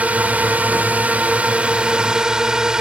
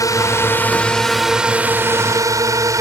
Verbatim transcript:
(no speech)